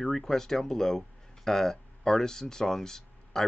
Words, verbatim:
your request down below. Uh, artists and songs I